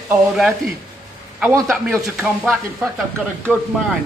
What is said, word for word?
already. I want that meal to come back. In fact, I've got a good mind.